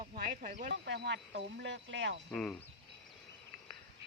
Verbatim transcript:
หอยถอยว่าลงไปหอดตุ่มเลิกแล้วอืม